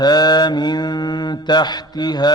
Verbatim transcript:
من تحتها